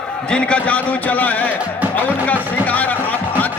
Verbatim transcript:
जिनका जादू चला है और उनका शिकार आप